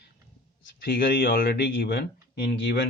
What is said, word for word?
Figure is already given. In given